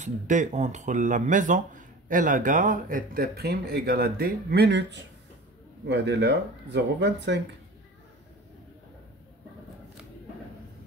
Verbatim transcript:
D entre la maison et la gare est T' égale à D minutes. وهذه là zéro virgule vingt-cinq.